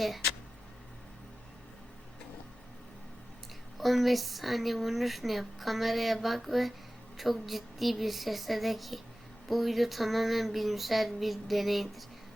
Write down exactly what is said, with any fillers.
on beş saniye boyunca şunu yap. Kameraya bak ve çok ciddi bir sesle de ki bu video tamamen bilimsel bir deneydir.